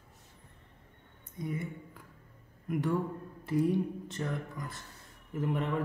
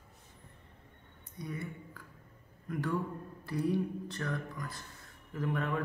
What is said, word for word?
एक दो तीन चार पाँच एकदम बराबर